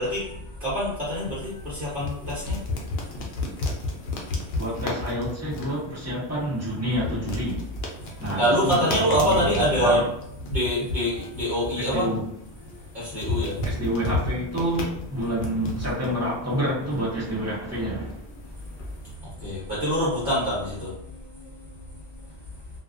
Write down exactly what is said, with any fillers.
Berarti kapan katanya berarti persiapan tesnya? Buat tes I E L T S gue persiapan Juni atau Juli. Nah, lalu katanya lu apa tadi ada D D D O I apa? S D U ya? S D W H V itu bulan September Oktober itu buat S D W H V-nya. Oke, berarti lu rebutan kan di situ?